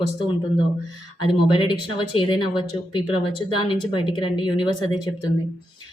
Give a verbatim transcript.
వస్తూ ఉంటుందో, అది మొబైల్ అడిక్షన్ అవ్వచ్చు, ఏదైనా అవ్వచ్చు, పీపుల్ అవ్వచ్చు, దాని నుంచి బయటికి రండి. యూనివర్స్ అదే చెప్తుంది.